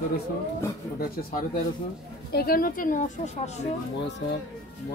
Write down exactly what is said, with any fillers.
তেরোশো, ওটা হচ্ছে সাড়ে তেরোশো, এখানে হচ্ছে নশো, সাতশো,